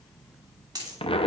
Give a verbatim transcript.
(no speech)